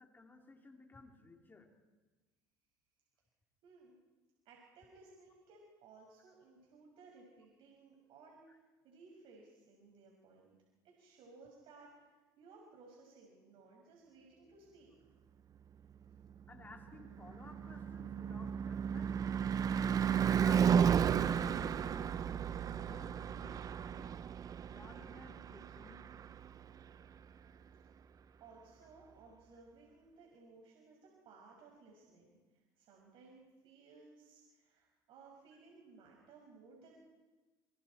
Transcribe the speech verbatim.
the conversation becomes richer. Hmm. Active listening can also include the repeating or rephrasing their point. It shows that you are processing, not just waiting to speak. And asking follow up questions without judgment calmness is beautiful. Also, observing the emotion is the part of listening. Sometimes feels uh, feeling matter more than